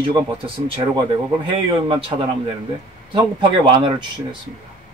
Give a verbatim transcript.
이 주간 버텼으면 제로가 되고 그럼 해외 요인만 차단하면 되는데 성급하게 완화를 추진했습니다.